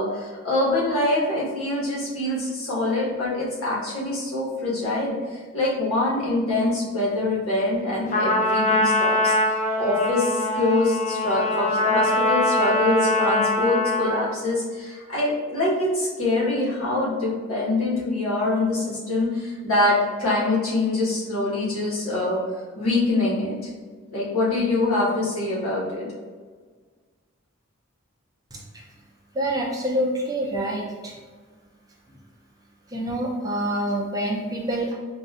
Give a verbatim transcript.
Urban life, I feel, just feels solid, but it's actually so fragile. Like one intense weather event and everything stops. Office closed, stru- hos- hospital struggles, transport collapses. I like it's scary how dependent we are on the system, that climate change is slowly just uh, weakening it. Like, what do you have to say about it? You are absolutely right. You know, uh, when people